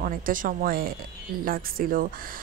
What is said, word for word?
অনেকটা সময় লাগছিল